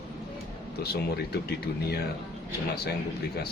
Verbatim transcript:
untuk seumur hidup di dunia cuma saya yang publikasi